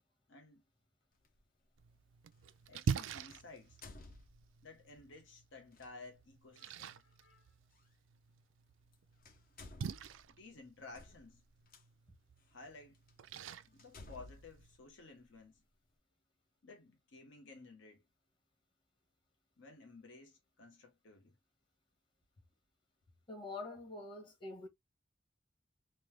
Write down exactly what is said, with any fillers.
and achieve insights that enrich the entire ecosystem. These interactions highlight the positive social influence that gaming can generate when embraced constructively. The modern world's embrace